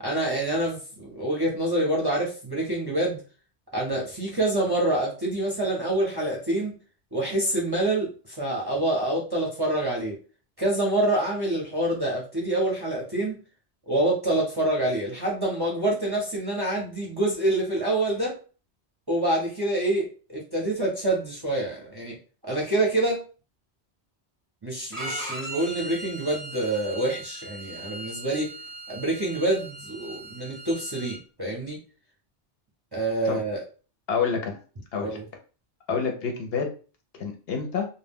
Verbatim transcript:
انا يعني انا في وجهة نظري برضه، عارف بريكنج باد، انا في كذا مرة ابتدي مثلا اول حلقتين واحس بملل فابطل اتفرج عليه، كذا مرة اعمل الحوار ده، ابتدي اول حلقتين وابطل اتفرج عليه لحد ما اجبرت نفسي ان انا اعدي الجزء اللي في الاول ده، وبعد كده ايه ابتديت اتشد شوية. يعني انا كده كده مش مش مش بقول ان بريكنج باد وحش، يعني انا بالنسبة لي بريكنج باد من التوب ثلاثة، فاهمني؟ طب آه اقول لك انا اقول قول. لك اقول لك بريكنج باد كان امتى